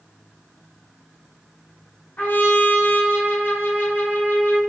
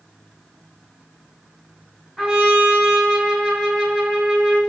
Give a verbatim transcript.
(no speech)